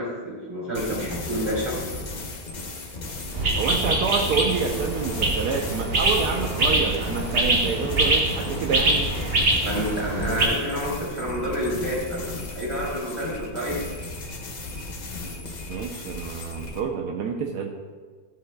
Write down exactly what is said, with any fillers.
المسلسل الباشا هو انت هتقعد تقول لي اساس المسلسلات ما تحاول يا عم تغير يعني ما انت انت حد كده يعني انا انا عارف ان هو في رمضان اللي فات هيغير المسلسل بتاعي ماشي انت قلت لما تسال